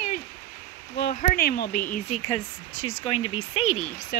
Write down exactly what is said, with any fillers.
Well, her name will be easy because she's going to be Sadie. So